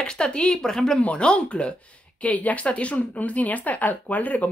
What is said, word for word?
Jacques Tati, por ejemplo, en Mononcle, que Jacques Tati es un, un cineasta al cual recomiendo